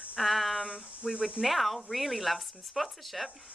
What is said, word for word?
Um, we would now really love some sponsorship.